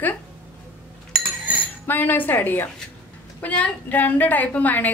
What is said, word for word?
Mayonnaise add ചെയ്യാം. അപ്പോൾ ഞാൻ രണ്ട് ടൈപ്പ് മയോണൈസ്